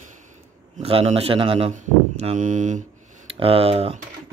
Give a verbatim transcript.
Nakaano na siya ng ano, ng uh,